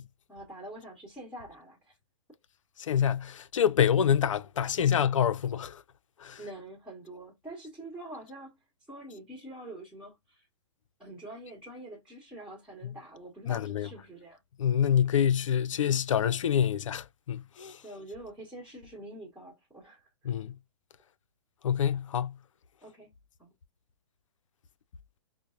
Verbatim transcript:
啊，打的我想去线下打打看。线下这个北欧能打打线下高尔夫吗？能很多，但是听说好像说你必须要有什么很专业专业的知识，然后才能打，我不知道是不是这样。嗯，那你可以去去找人训练一下。嗯，对，我觉得我可以先试试迷你高尔夫。嗯 ，OK， 好。OK。